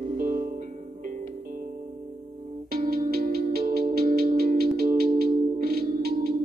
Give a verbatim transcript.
(no speech)